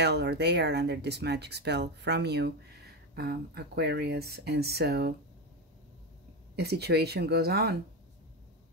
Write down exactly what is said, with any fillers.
or they are under this magic spell from you, um, Aquarius, and so the situation goes on.